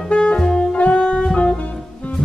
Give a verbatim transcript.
(no speech)